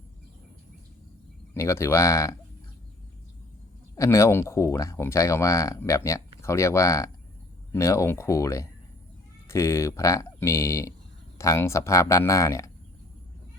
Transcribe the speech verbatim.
นี่ก็ถือว่าเนื้อองคูนะผมใช้คำว่าแบบเนี้ยเขาเรียกว่าเนื้อองคูเลยคือพระมีทั้งสภาพด้านหน้าเนี่ย